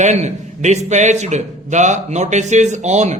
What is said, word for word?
Then dispatched the notices on